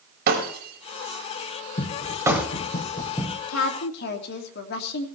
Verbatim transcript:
Cabs and carriages were rushing